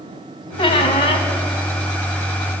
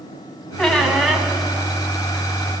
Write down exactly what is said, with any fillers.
(no speech)